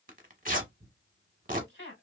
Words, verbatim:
Yeah.